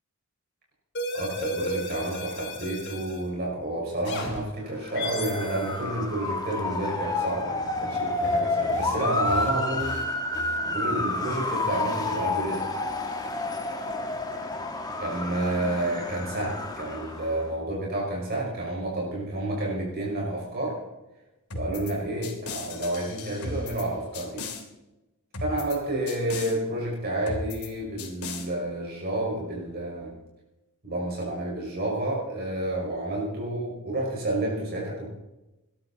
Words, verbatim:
اكتر بروجكت عملته حبيته، لا هو بصراحه ما افتكرش قوي يعني، لان كل البروجكتات بالنسبه لي كانت صعبه يعني، ما كانش في حاجه سهله. بس لا انا على ما اظن البرو- البروجكت اللي عملته في الالجوريزم كان كان سهل، كان الموضوع بتاعه كان سهل. كان هم طالبين، هم كانوا مدينا الافكار وقالوا لنا ايه لو عايزين تعملوا اعملوا على الافكار دي. فانا عملت بروجكت عادي بالجافا بال اللهم صل على النبي بالجافا، آه، وعملته ورحت سلمته ساعتها. كنت